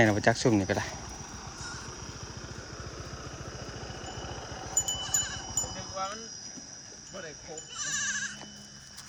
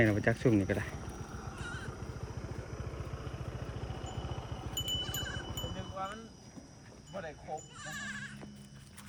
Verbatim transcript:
เราไปจักซุ่มนี่ก็ได้นึกว่ามันบ่ได้ครบ